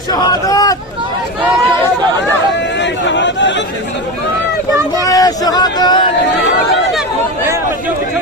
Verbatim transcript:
शहादत शहादत